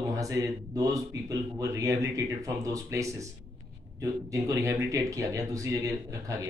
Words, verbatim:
वहाँ से those people who were rehabilitated from those places, जो जिनको रिहेबिलिटेट किया गया दूसरी जगह रखा गया,